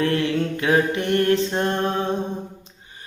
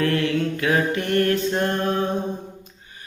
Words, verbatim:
Venkatesha